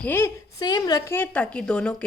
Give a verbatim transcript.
रखे सेम रखें ताकि दोनों के